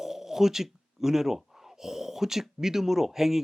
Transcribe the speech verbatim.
오직 은혜로 오직 믿음으로 행위가